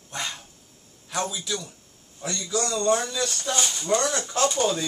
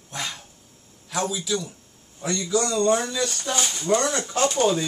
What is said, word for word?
Wow. How we doing? Are you going to learn this stuff? Learn a couple of these.